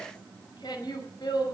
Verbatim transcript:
Can you feel